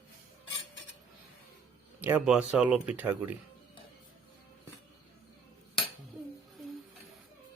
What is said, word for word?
এয়া বৰা চাউলৰ পিঠাগুড়ি